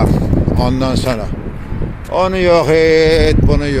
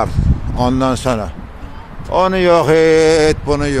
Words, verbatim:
Ondan sonra onu yok et, bunu yok.